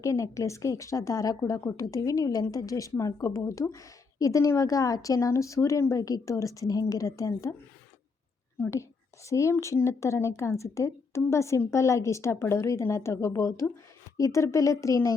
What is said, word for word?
ನೆಕ್ಲೆಸ್ಗೆ extra ದಾರ ಕೂಡ ಕೊಟ್ಟಿರ್ತೀವಿ, ನೀವು ಲೆಂತ್ ಅಡ್ಜಸ್ಟ್ ಮಾಡ್ಕೋಬಹುದು. ಇದನ್ನ ಇವಾಗ ಆಚೆ ನಾನು ಸೂರ್ಯನ ಬೆಳಕಿಗೆ ತೋರಿಸ್ತೀನಿ ಹೆಂಗಿರುತ್ತೆ ಅಂತ. ನೋಡಿ, ಸೇಮ್ ಚಿನ್ನದ ಥರನೇ ಕಾಣಿಸುತ್ತೆ. ತುಂಬ ಸಿಂಪಲ್ಲಾಗಿ ಇಷ್ಟಪಡೋರು ಇದನ್ನು ತಗೋಬೋದು. ಇದ್ರ ಬೆಲೆ ತ್ರೀ ನೈನ್